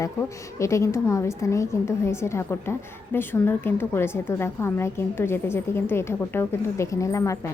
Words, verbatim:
দেখো এটা কিন্তু মহাবীরস্থানেই কিন্তু হয়েছে ঠাকুরটা, বেশ সুন্দর কিন্তু করেছে। তো দেখো আমরা কিন্তু যেতে যেতে কিন্তু এই ঠাকুরটাও কিন্তু দেখে নিলাম আর